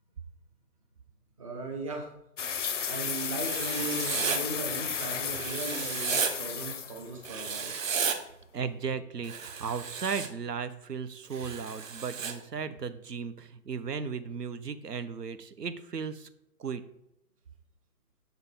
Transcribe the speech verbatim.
Uh, yeah, and life remains ordinary as a real life problems pauses for a while. Exactly. Outside life feels so loud, but inside the gym, even with music and weights, it feels quiet.